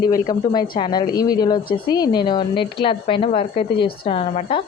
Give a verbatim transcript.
Welcome to my channel. ఈ వీడియోలో వచ్చేసి నేను నెట్ క్లాత్ పైన వర్క్ అయితే చేస్తున్నాను అనమాట.